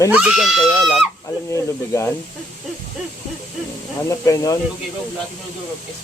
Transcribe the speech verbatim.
May lubigan kayo, alam? Alam niyo yung lubigan? Hanap kayo nun?